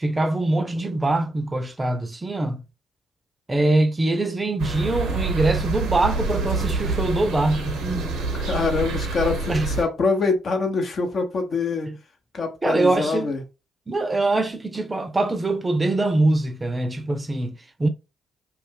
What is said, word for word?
ficava um monte de barco encostado assim, ó. É que eles vendiam o ingresso do barco para tu assistir o show do barco. Caramba, os caras fi- se aproveitaram do show pra poder Cara, eu acho, capitalizar, velho. não, eu acho que, tipo, pra tu ver o poder da música, né? Tipo assim, um